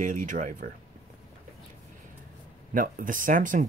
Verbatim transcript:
daily driver. Now, the Samsung